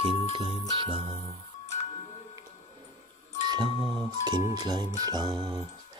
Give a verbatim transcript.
Kindlein, schlaf, schlaf, Kindlein, schlaf.